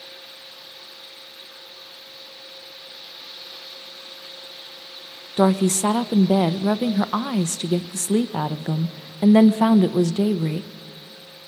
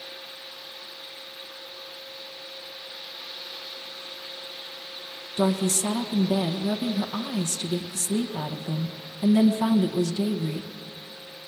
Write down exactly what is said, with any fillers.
Dorothy sat up in bed, rubbing her eyes to get the sleep out of them, and then found it was daybreak.